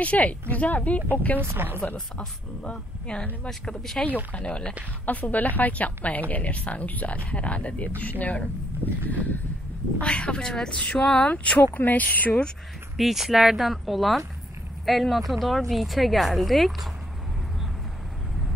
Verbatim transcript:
Şey, güzel bir okyanus manzarası aslında. Yani başka da bir şey yok hani öyle. Asıl böyle hike yapmaya gelirsen güzel herhalde diye düşünüyorum. Ay hava çok... Evet, şu an çok meşhur beachlerden olan El Matador Beach'e geldik.